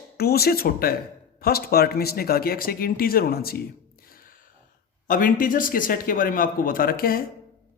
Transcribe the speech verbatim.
To से छोटा है। फर्स्ट पार्ट में इसने कहा कि एक्स एक इंटीजर होना चाहिए। अब इंटीजर्स के सेट के बारे में आपको बता रखा है